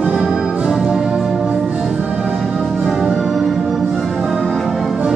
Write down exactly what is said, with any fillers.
(no speech)